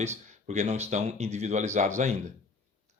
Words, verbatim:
porque não estão individualizados ainda.